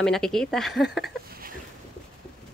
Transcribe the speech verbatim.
kami nakikita.